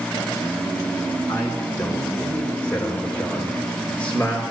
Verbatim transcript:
I don't, said Uncle John, smiled